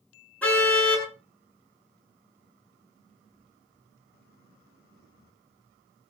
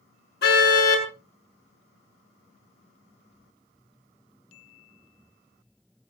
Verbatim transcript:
(no speech)